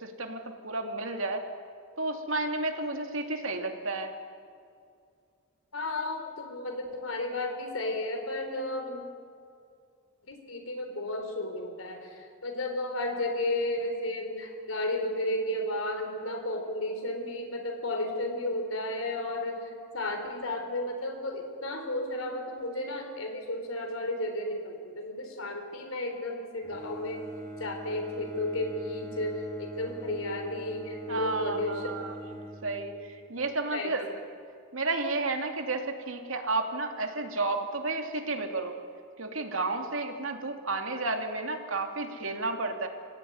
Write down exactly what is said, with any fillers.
System मतलब पूरा मिल जाए, तो उस मायने में तो मुझे सिटी सही लगता है। हाँ तो मतलब तुम्हारी बात भी सही है, पर इस सिटी में बहुत शोर मिलता है। मतलब हर जगह ऐसे गाड़ी वगैरह की आवाज, इतना पॉपुलेशन भी, मतलब पॉल्यूशन भी होता है, और साथ ही साथ में मतलब इतना शोर शराबा, तो मुझे ना ऐसी शोर शराबा वाली जगह नहीं पसंद है। मुझे शांति में एकदम, जैसे गाँव में जाते हैं खेतों के बीच, एकदम हरियाली, नो हाँ पॉल्यूशन हाँ सही। ये समझ टाइप ल- से। मेरा ये है ना कि जैसे ठीक है, आप ना ऐसे जॉब तो भाई सिटी में करो, क्योंकि गांव से इतना दूर आने जाने में ना काफी झेलना पड़ता है।